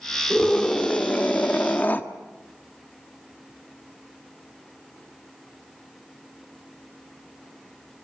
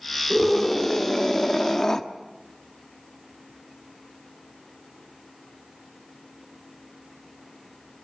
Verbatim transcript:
(no speech)